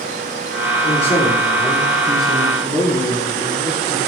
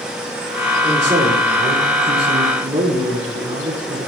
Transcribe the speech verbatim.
Insomma,